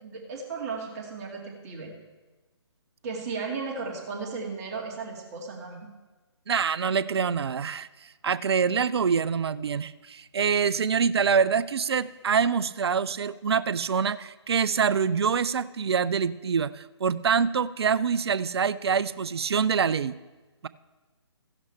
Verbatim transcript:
de- es por lógica, señor detective, que si a alguien le corresponde ese dinero es a la esposa, ¿no? a mí. Nah, no le creo nada. A creerle al gobierno más bien. Eh, señorita, la verdad es que usted ha demostrado ser una persona que desarrolló esa actividad delictiva. Por tanto, queda judicializada y queda a disposición de la ley.